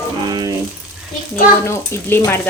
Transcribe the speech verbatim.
ಇವನು ಇಡ್ಲಿ ಮಾಡ್ದ,